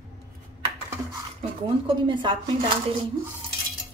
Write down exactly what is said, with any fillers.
और गोंद को भी मैं साथ में डाल दे रही हूँ।